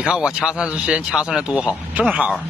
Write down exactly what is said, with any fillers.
你看我掐算时间掐算的多好，正好